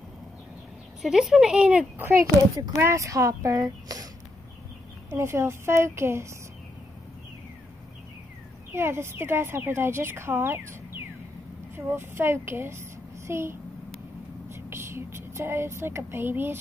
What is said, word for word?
So this one ain't a cricket, it's a grasshopper. And if you'll focus. Yeah, this is the grasshopper that I just caught. If it will focus. See? So cute. It's, a, it's like a baby.